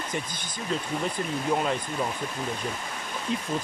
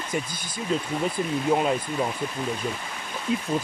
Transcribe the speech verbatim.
C'est difficile de trouver ce million-là ici dans ce pour les jeunes. Il faut